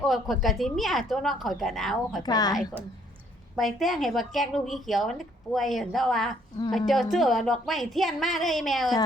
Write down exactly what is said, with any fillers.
โอ้ข่อยก็สิเมียตัวเนาะข่อยก็หนาวข่อยไปหลายคนไปแต่งให้บักแก๊กลูกอีเขียวมันป่วยเห็นแล้วว่าเขาเจ้าซื้อดอกไม้เทียนมาเลยแม่